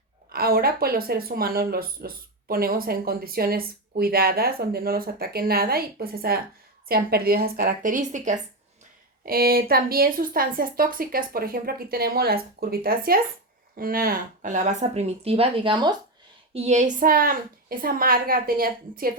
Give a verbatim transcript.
Ahora pues los seres humanos los, los ponemos en condiciones cuidadas, donde no los ataque nada y pues esa, se han perdido esas características. Eh, también sustancias tóxicas, por ejemplo aquí tenemos las cucurbitáceas, una calabaza primitiva digamos, y esa, esa marga tenía cierta